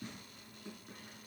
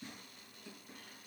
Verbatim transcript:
(no speech)